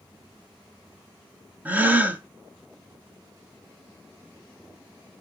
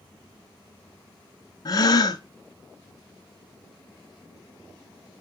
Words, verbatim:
(no speech)